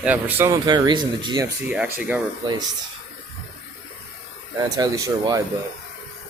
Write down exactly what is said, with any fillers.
Yeah, for some apparent reason, the G M C actually got replaced. Not entirely sure why, but